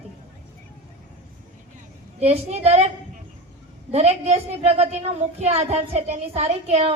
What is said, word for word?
દેશની દરેક દરેક દેશની પ્રગતિનો મુખ્ય આધાર છે તેની સારી